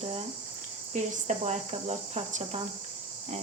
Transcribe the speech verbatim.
Birisi de bu ayakkabılar parçadan